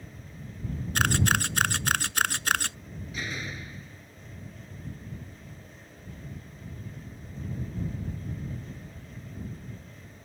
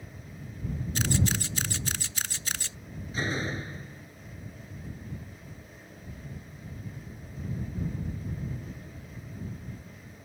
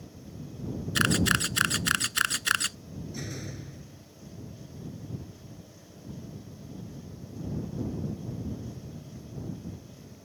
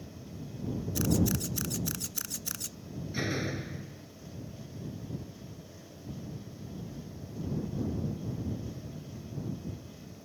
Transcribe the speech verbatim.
(no speech)